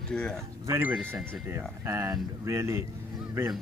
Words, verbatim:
Yeah. Very, very sensitive, yeah. And really, we have